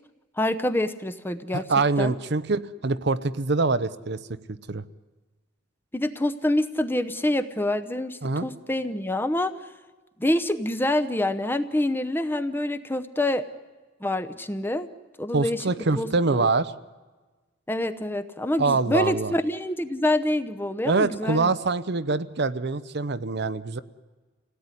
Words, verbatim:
Harika bir espressoydu Aynen, gerçekten. çünkü hani Portekiz'de de var espresso kültürü. Bir de tosta mista diye bir şey yapıyorlar. Dedim işte Aha. tost değil mi ya? Ama değişik güzeldi yani. Hem peynirli hem böyle köfte var içinde. O da Tostta değişik bir köfte mi tosttu. var? Evet evet. Ama güz- Allah böyle Allah. söyleyince güzel değil gibi oluyor ama Evet, kulağa güzelmiş. sanki bir garip geldi. Ben hiç yemedim yani, güzel.